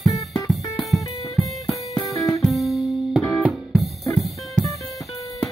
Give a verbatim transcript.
(no speech)